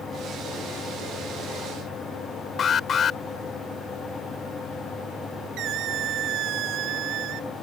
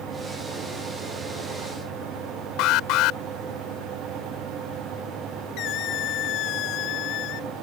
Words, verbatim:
(no speech)